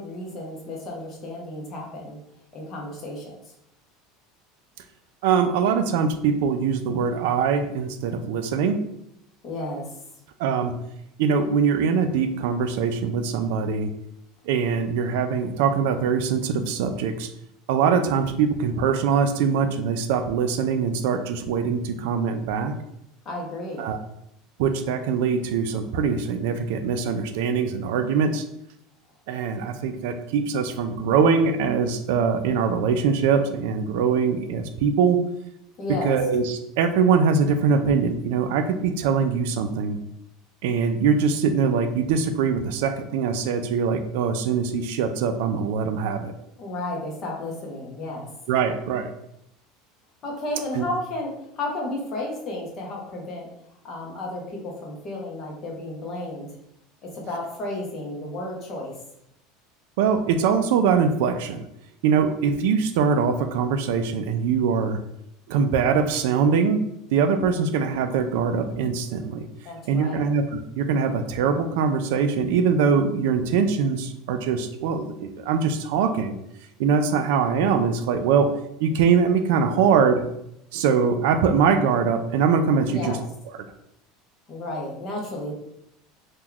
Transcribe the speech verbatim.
reasons misunderstandings happen in conversations? Um, a lot of times people use the word I instead of listening. Yes. Um, you know, when you're in a deep conversation with somebody and you're having talking about very sensitive subjects, a lot of times people can personalize too much and they stop listening and start just waiting to comment back, I agree. uh, which that can lead to some pretty significant misunderstandings and arguments. And I think that keeps us from growing as uh, in our relationships and growing as people Yes. because everyone has a different opinion. You know, I could be telling you something and you're just sitting there like you disagree with the second thing I said. So you're like, oh, as soon as he shuts up, I'm going to let him have it. Right, they stop listening. Yes. Right, right. Okay, and how can how can we phrase things to help prevent um, other people from feeling like they're being blamed? It's about phrasing, the word choice. Well, it's also about inflection. You know, if you start off a conversation and you are combative sounding, the other person's going to have their guard up instantly, That's and you're going right. to have a, you're going to have a terrible conversation, even though your intentions are just, well, I'm just talking. You know, that's not how I am. It's like, well, you came at me kind of hard, so I put my guard up, and I'm going to come at you just as Yes. hard. Right, naturally.